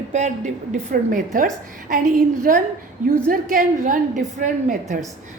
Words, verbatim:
prepare different methods, and in run user can run different methods.